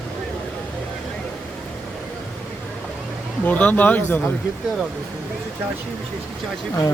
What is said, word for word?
Oradan daha güzel. Hareketli herhalde. Çarşıymış, eski çarşıymış. Evet.